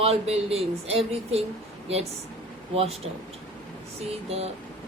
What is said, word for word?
all buildings, everything gets washed out. See the